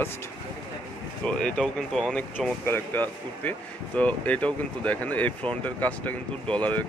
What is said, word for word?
তো এটাও কিন্তু অনেক চমৎকার একটা কুর্তি। তো এটাও কিন্তু দেখেন এই ফ্রন্টের কাজটা কিন্তু ডলারের